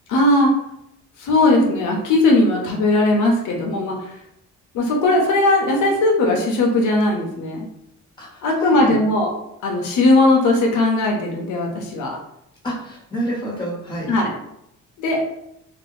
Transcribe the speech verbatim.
ああ、そうですね、飽きずには食べられますけども、まま、そこでそれが野菜スープが主食じゃないんですね。あくまでも、あの、汁物として考えてるんで、私は。あ、なるほど、はい。はい。で